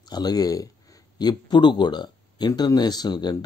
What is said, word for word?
అలాగే ఎప్పుడు కూడా ఇంటర్నేషనల్ కంటే